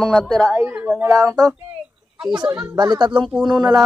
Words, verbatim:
Ang natira ay ilan na lang to. Isa, bali tatlong puno na lang.